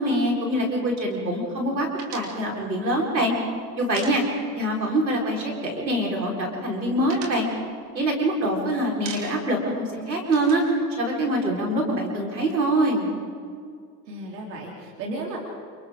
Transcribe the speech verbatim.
nè, cũng như là cái quy trình cũng không có quá phức tạp như ở bệnh viện lớn đó bạn. Dù vậy nha, thì họ vẫn phải là quan sát kỹ nè, rồi hỗ trợ các thành viên mới đó bạn. Chỉ là cái mức độ phối hợp nè, rồi áp lực nó cũng sẽ khác hơn á, so với cái môi trường đông đúc mà bạn từng thấy thôi. À, ra vậy. Vậy nếu mà